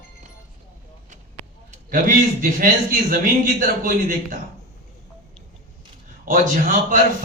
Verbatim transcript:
कभी इस डिफेंस की जमीन की तरफ कोई नहीं देखता, और जहां पर